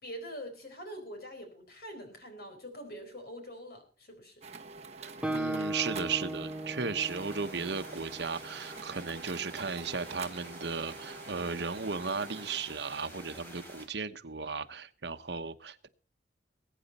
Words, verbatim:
别的其他的国家也不太能看到，就更别说欧洲了，是不是？嗯，是的，是的，确实，欧洲别的国家可能就是看一下他们的呃人文啊、历史啊，或者他们的古建筑啊，然后